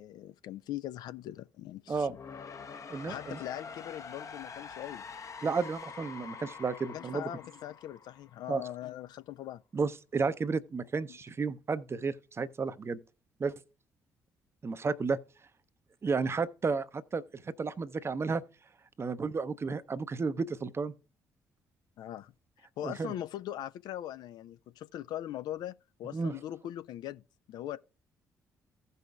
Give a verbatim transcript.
كان في كذا حد ده يعني اه حتى في العيال كبرت برضه ما كانش قوي. لا عادل امام اصلا ما كانش في العيال كبرت، ما كانش في العيال كبرت صحيح. اه انا دخلتهم في بعض. بص العيال كبرت ما كانش فيهم حد غير سعيد صالح بجد، بس المسرحيه كلها يعني حتى حتى الحته اللي احمد زكي عملها لما بيقول له ابوك ابوك هيسيب البيت يا سلطان. اه هو اصلا المفروض على فكره، وانا يعني كنت شفت لقاء الموضوع ده، هو اصلا دوره كله كان جد، ده هو